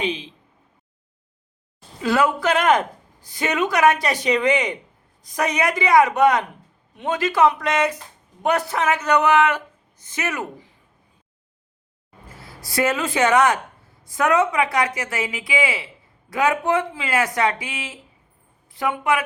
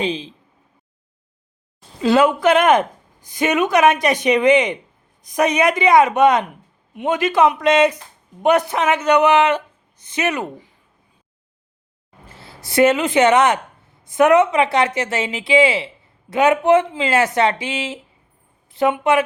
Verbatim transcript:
लवकरच सेलूकरांच्या सेवेत Sahyadri urban Modi complex बस स्थानकजवळ सेलू. सेलू शहरात सर्व प्रकारचे दैनिके घरपोच मिळण्यासाठी संपर्क